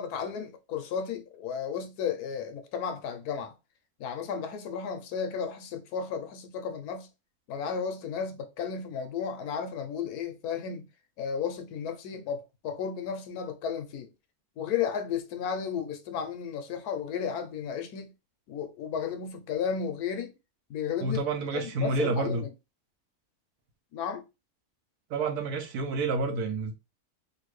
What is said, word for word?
باتعلّم كورساتي ووسط آآ المجتمع بتاع الجامعة، يعني مثلًا باحس براحة نفسية كده، باحس بفخر، باحس بثقة بالنفس، وأنا قاعد وسط ناس باتكلّم في موضوع أنا عارف أنا باقول إيه، فاهم، آآ واثق من نفسي، ب فخور بنفسي إن أنا باتكلّم فيه، وغيري قاعد بيستمع لي وبيستمع منّي النصيحة، وغيري قاعد بيناقشني و وباغلبه في الكلام، وغيري بيغلبني في وطبعًا ده ما جاش الكلام، في يوم بس وليلة باتعلّم برضه. منه. نعم؟ طبعًا ده ما جاش في يوم وليلة برضه يعني